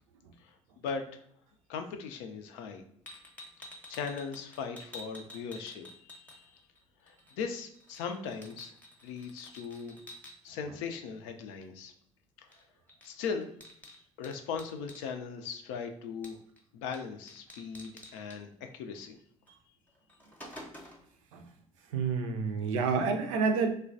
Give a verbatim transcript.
But competition is high. Channels fight for viewership. This sometimes leads to sensational headlines. Still, responsible channels try to balance speed and accuracy. Hmm, yeah, and another